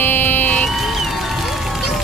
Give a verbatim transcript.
(no speech)